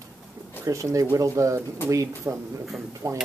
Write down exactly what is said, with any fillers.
Christian, they whittled the lead from from twenty